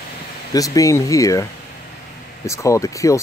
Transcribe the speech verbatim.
This beam here is called the kill